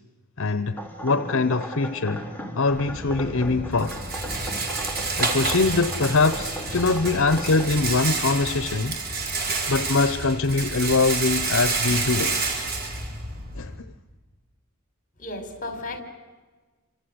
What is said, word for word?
And what kind of future are we truly aiming for? A question that perhaps cannot be answered in one conversation but must continue evolving as we do. Yes, perfect.